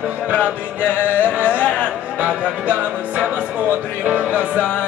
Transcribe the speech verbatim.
правды нет. А когда мы все посмотрим в глаза